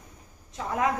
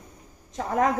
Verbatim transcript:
చాలా